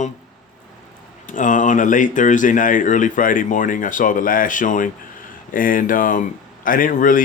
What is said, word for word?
Uh, on a late Thursday night, early Friday morning, I saw the last showing, and um, I didn't really